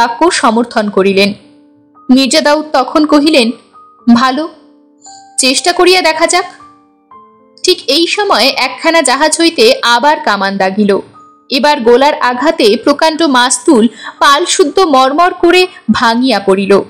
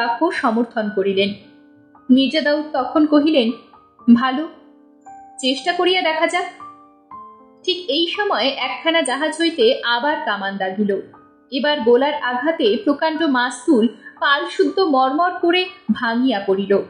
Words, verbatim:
বাক্য সমর্থন করিলেন। মির্জা দাউদ তখন কহিলেন, ভালো, চেষ্টা করিয়া দেখা যাক। ঠিক এই সময় একখানা জাহাজ হইতে আবার কামান দাগিল। এবার গোলার আঘাতে প্রকাণ্ড মাস্তুল পাল শুদ্ধ মরমর করে ভাঙিয়া পড়িল।